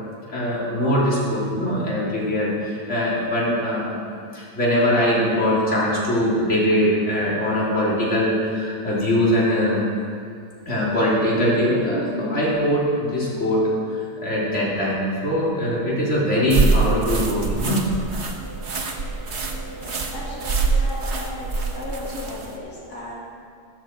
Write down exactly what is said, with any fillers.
uh, more discourse, you know, everywhere. Uh, but uh, whenever I got chance to debate uh, on a political uh, views and uh, uh, political debate, uh, so I quote this quote at that time. So uh, it is a very powerful quote, you know.